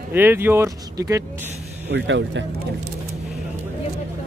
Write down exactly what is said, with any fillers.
Is your ticket? उल्टा उल्टा